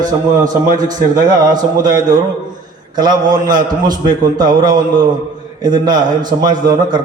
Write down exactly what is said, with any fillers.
ಸಮ ಸಮಾಜಕ್ಕೆ ಸೇರಿದಾಗ ಆ ಸಮುದಾಯದವರು ಕಲಾಭವನ ತುಂಬಿಸ್ಬೇಕು ಅಂತ ಅವರ ಒಂದು ಇದನ್ನು ಸಮಾಜದವ್ರನ್ನ ಕರ್ಕೊಂಡು